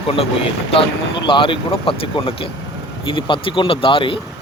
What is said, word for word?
కొండకు పోయేది. దాని ముందు లారీ కూడా పత్తికొండకి. ఇది పత్తికొండ దారి.